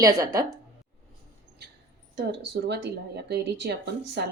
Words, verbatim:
जातात. तर सुरुवातीला या कैरीची आपण साल